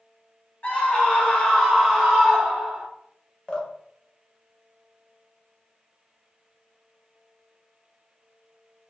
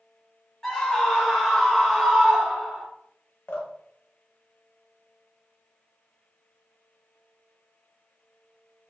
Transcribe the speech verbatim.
(no speech)